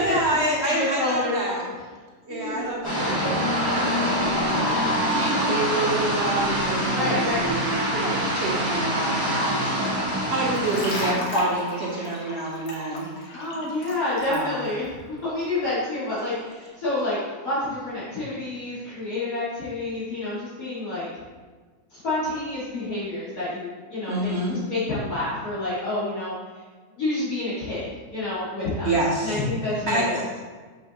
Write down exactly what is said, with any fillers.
I, I remember that. Yeah, I love that. I would do this like fog in the kitchen every now and then. Oh yeah, definitely. Well, we do that too, but like, so like lots of different activities, creative activities, you know, just being like spontaneous behaviors that you, you know, mm-hmm. make, make them laugh, or like, oh, you know, you just being a kid, you know, with them. Yes. And I think that's really